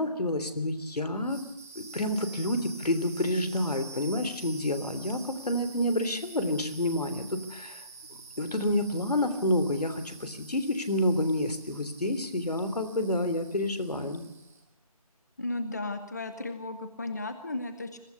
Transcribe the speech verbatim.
сталкивалась, но я прям вот люди предупреждают, понимаешь, в чем дело? А я как-то на это не обращала раньше внимания. Тут, и вот тут у меня планов много, я хочу посетить очень много мест, и вот здесь я как бы, да, я переживаю. Ну да, твоя тревога понятна на этот